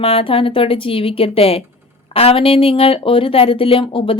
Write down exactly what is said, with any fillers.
സമാധാനത്തോടെ ജീവിക്കട്ടെ. അവനെ നിങ്ങൾ ഒരു തരത്തിലും ഉപദ്ര